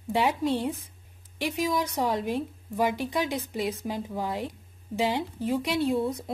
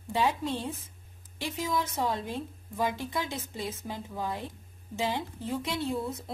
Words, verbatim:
That means if you are solving vertical displacement y, then you can use